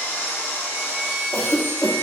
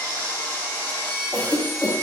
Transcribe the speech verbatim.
(no speech)